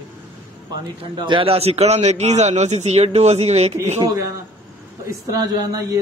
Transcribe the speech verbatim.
पानी ठंडा चल असी कड़ा की सानू असी सी ओ टू असी वेख के हो गया ना। तो इस तरह जो है ना ये